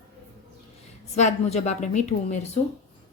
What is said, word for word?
સ્વાદ મુજબ આપણે મીઠું ઉમેરશું.